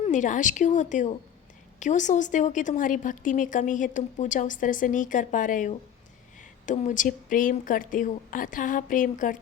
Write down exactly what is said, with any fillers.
तुम निराश क्यों होते हो? क्यों सोचते हो कि तुम्हारी भक्ति में कमी है, तुम पूजा उस तरह से नहीं कर पा रहे हो? तुम मुझे प्रेम करते हो, अथाह प्रेम करते